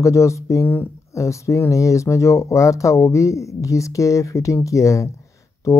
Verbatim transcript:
जो spring spring नहीं है, इसमें जो वायर था वो भी घिस के फिटिंग किया है। तो